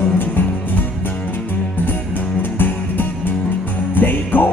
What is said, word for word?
They go